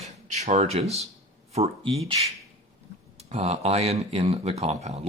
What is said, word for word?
charges for each uh, ion in the compound.